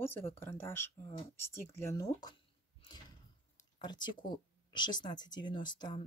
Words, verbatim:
розовый карандаш стик для ног. Артикул шестнадцать девяносто